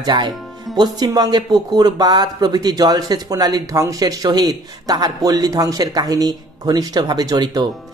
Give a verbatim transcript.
যায়। পশ্চিমবঙ্গে পুকুর, বাঁধ প্রভৃতি জলসেচ প্রণালীর ধ্বংসের সহিত তাহার পল্লী ধ্বংসের কাহিনী ঘনিষ্ঠভাবে জড়িত।